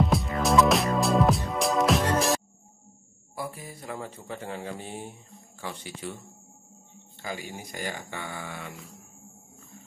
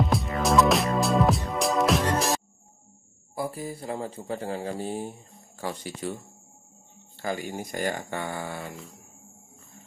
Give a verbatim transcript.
Oke, selamat jumpa dengan kami Kaos Hijau. Kali ini saya akan